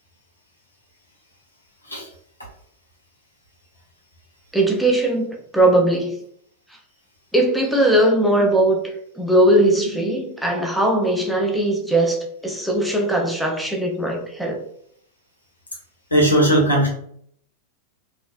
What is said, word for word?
Education, probably. If people learn more about global history and how nationality is just a social construction, it might help. A social con-